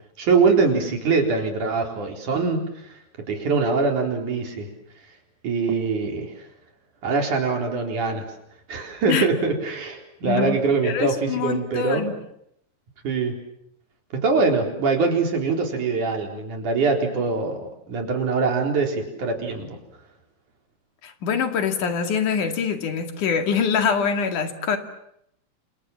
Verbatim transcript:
Yo he vuelto en bicicleta de mi trabajo y son, que te dijera, una hora andando en bici. Y ahora ya no, no tengo ni ganas. La verdad que No, creo que mi pero estado es un físico montón. empeoró. Sí. Pero está bueno. Bueno, igual quince minutos sería ideal. Me encantaría, tipo, levantarme una hora antes y estar a tiempo. Bueno, pero estás haciendo ejercicio, tienes que verle el lado bueno de las cosas.